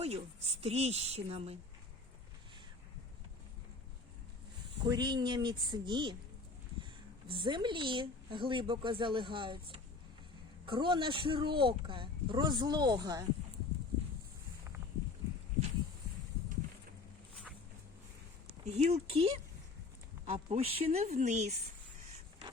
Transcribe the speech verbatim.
з тріщинами. Коріння міцні, в землі глибоко залегають. Крона широка, розлога. Гілки опущені вниз.